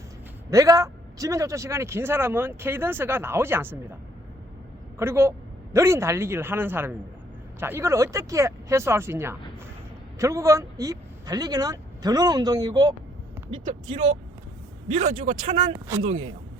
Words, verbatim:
내가 지면 족저 시간이 긴 사람은 케이던스가 나오지 않습니다. 그리고 느린 달리기를 하는 사람입니다. 자, 이걸 어떻게 해소할 수 있냐? 결국은 이 달리기는 드는 운동이고 밑에 뒤로 밀어주고 차는 운동이에요.